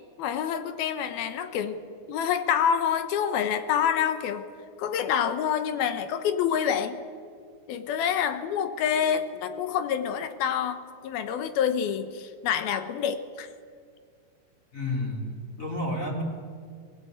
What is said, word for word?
Vậy hơi hơi cute mà nè, nó, kiểu, hơi hơi to thôi chứ không phải là to đâu, kiểu, có cái đầu thôi nhưng mà lại có cái đuôi bạn. Thì tôi thấy là cũng ok, nó cũng không đến nỗi là to, nhưng mà đối với tôi thì loại nào cũng đẹp. Ừ, đúng rồi á.